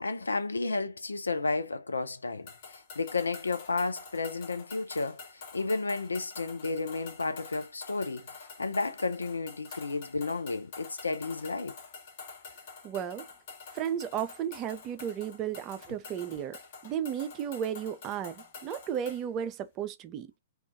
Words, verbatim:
and family helps you survive across time. They connect your past, present, and future. Even when distant, they remain part of your story, and that continuity creates belonging. It steadies life. Well, friends often help you to rebuild after failure. They meet you where you are, not where you were supposed to be.